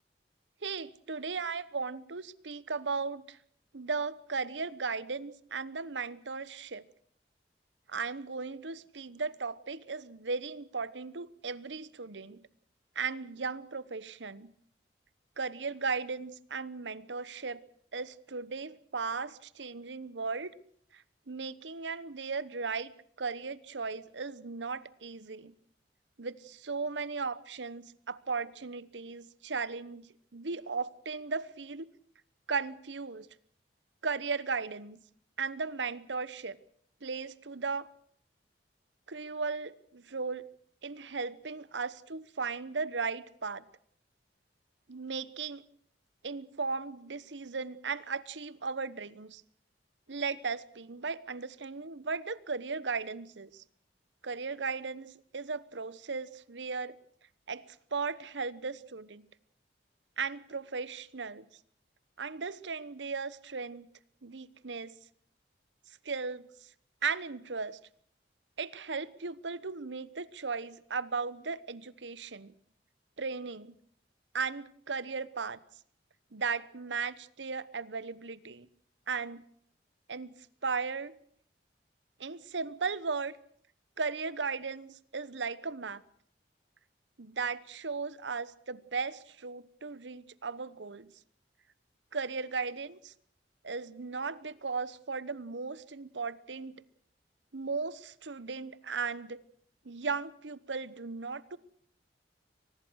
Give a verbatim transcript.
Hey, today I want to speak about the career guidance and the mentorship. I'm going to speak the topic is very important to every student and young profession. Career guidance and mentorship is today fast changing world. Making and their right career choice is not easy. With so many options, opportunities, challenge, we often the feel confused. Career guidance and the mentorship plays to the crucial role in helping us to find the right path, making informed decision and achieve our dreams. Let us begin by understanding what the career guidance is. Career guidance is a process where expert help the student and professionals understand their strength, weakness, skills and interest. It helps people to make the choice about the education, training and career paths that match their availability and inspire. In simple word, career guidance is like a map that shows us the best route to reach our goals. Career guidance is not because for the most important most student and young people do not